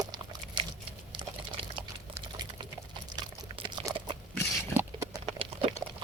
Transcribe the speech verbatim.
(no speech)